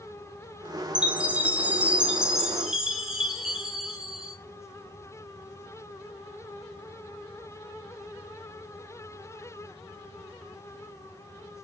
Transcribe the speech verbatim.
(no speech)